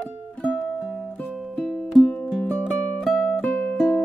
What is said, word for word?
(no speech)